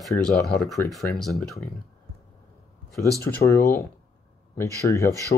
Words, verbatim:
figures out how to create frames in between. For this tutorial, make sure you have show